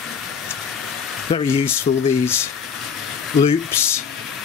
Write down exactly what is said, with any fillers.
Very useful, these loops.